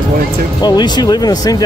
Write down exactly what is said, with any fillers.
twenty-two. Well, at least you live in the same